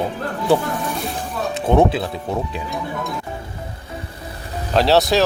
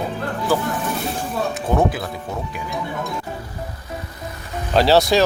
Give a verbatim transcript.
또 고로케 같아, 고로케. 안녕하세요.